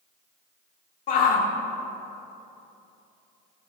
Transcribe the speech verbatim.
Wow.